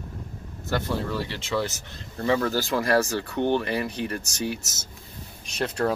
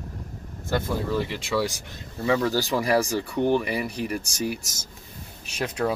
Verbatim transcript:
It's definitely a really good choice. Remember, this one has the cooled and heated seats, shifter on